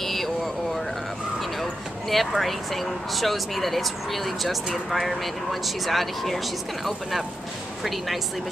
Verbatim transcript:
or, or um, you know, nip or anything shows me that it's really just the environment, and once she's out of here, she's going to open up pretty nicely. But